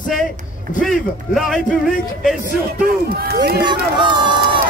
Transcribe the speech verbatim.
C'est vive la République et surtout vive la France.